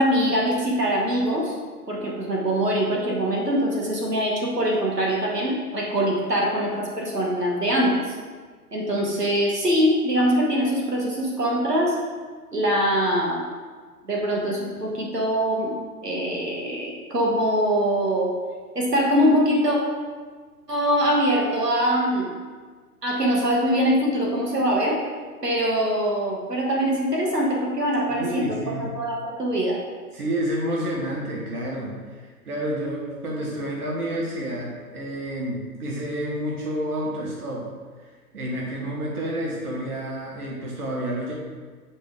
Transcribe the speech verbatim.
ir a visitar amigos, porque pues me puedo mover en cualquier momento, entonces eso me ha hecho, por el contrario, también reconectar con otras personas de antes. Entonces, sí, digamos que tiene sus pros y sus contras. La, de pronto es un poquito eh, como estar como un poquito abierto a, a que no sabes muy bien el futuro cómo se va a ver, pero, pero también es interesante porque van Sí, apareciendo cosas sí. nuevas en tu vida. Sí, es emocionante, claro. Claro, yo cuando estuve en la universidad eh, hice mucho autostop. En aquel momento de la historia, eh, pues todavía lo